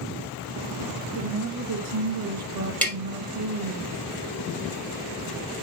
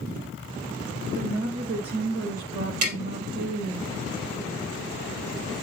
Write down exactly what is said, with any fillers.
Grande descendo los pasos, no te